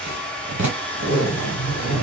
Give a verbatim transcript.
(no speech)